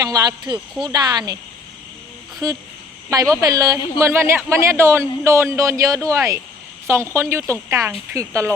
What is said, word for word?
จังหวะถือคู่ด่าเนี่ยคือไปว่าเป็นเลยเหมือนวันเนี้ยวันเนี้ยโดนโดนโดนเยอะด้วยสองคนอยู่ตรงกลางถือตลอด